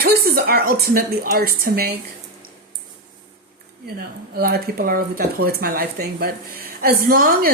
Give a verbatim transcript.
choices are ultimately ours to make. You know, a lot of people are with that whole "it's my life" thing, but as long as